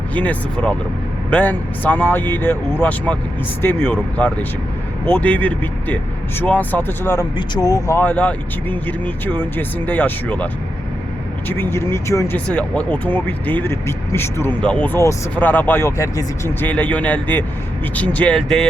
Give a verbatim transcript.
yine sıfır alırım. Ben sanayiyle uğraşmak istemiyorum kardeşim. O devir bitti. Şu an satıcıların birçoğu hala iki bin yirmi iki öncesinde yaşıyorlar. iki bin yirmi iki öncesi otomobil devri bitmiş durumda. O zaman sıfır araba yok. Herkes ikinci ele yöneldi. İkinci el değer